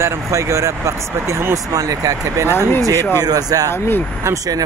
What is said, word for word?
دارم خوای گەورە بە قسمەتی هەموو سمان لێکا کە بێنە ئەم جێ پیرۆزە ئەم شوێنە